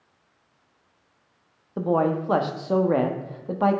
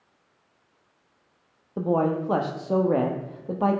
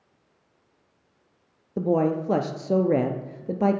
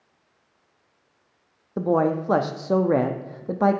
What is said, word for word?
The boy flushed so red that by